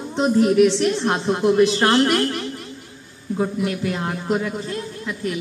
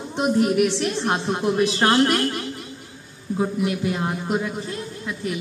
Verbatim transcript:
तो धीरे से हाथों को विश्राम दें, घुटने पे हाथ को रखें, हथेली